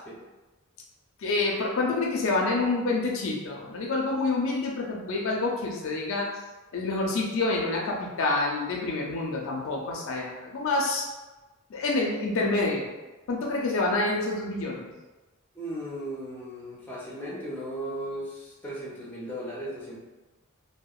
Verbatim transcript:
Que ¿cuánto creen que se van en un cuentecito? No digo algo muy humilde, pero tampoco digo algo que usted diga el mejor sitio en una capital de primer mundo, tampoco hasta ahí. Algo más en el intermedio. ¿Cuánto cree que se van a ir esos dos millones? Mm, fácilmente unos trescientos mil dólares,